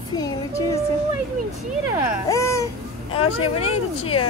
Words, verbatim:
Sim, Letícia. Ai, que mentira! É, eu achei bonito, tia.